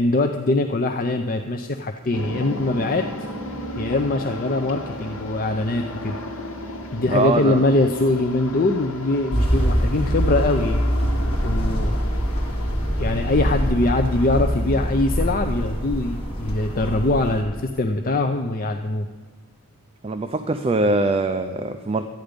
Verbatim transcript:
دلوقتي الدنيا كلها حاليا بقت ماشيه في حاجتين، يا اما مبيعات يا اما شغاله ماركتنج واعلانات وكده. دي الحاجات اه اللي لا ماليه السوق اليومين دول، وبي- مش بيبقوا محتاجين خبره قوي. يعني اي حد بيعدي بيعرف يبيع اي سلعه بياخدوه يدربوه على السيستم بتاعهم ويعلموه. انا بفكر في في ماركت